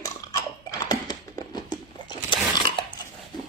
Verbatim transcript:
(no speech)